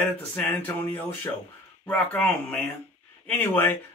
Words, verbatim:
at the San Antonio show. Rock on, man. Anyway,